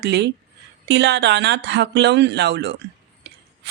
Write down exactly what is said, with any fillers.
तिला रानात हाकलून लावलं.